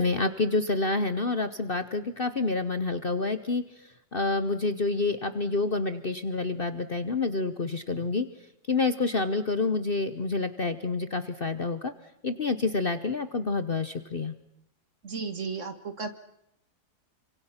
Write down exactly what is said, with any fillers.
में आपकी जो सलाह है ना और आपसे बात करके काफ़ी मेरा मन हल्का हुआ है कि अ, मुझे जो ये आपने योग और मेडिटेशन वाली बात बताई ना, मैं ज़रूर कोशिश करूँगी कि मैं इसको शामिल करूँ। मुझे मुझे लगता है कि मुझे काफ़ी फ़ायदा होगा। इतनी अच्छी सलाह के लिए आपका बहुत-बहुत शुक्रिया। जी, जी, आपको कब